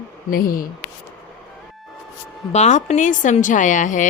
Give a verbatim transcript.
नहीं। बाप ने समझाया है